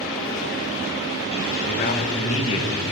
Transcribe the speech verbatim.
Kailangan ko bumili.